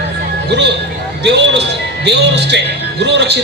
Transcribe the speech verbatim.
ಗುರು ದೇವರು ದೇವರು ಅಷ್ಟೇ ಗುರು ರಕ್ಷಿತ